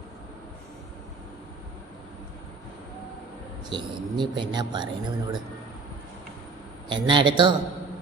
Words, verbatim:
ഇനിയിപ്പോൾ എന്നാ പറയണവനോട്? എന്നാ എടുത്തോ.